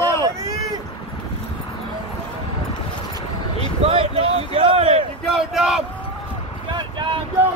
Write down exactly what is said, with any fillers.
Keep fighting it. You got it. You go, Dom. You got it, Dom.